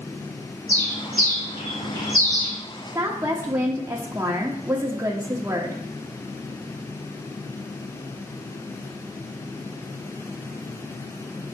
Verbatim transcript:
Southwest Wind, Esquire, was as good as his word.